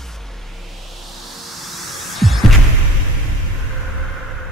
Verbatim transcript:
(no speech)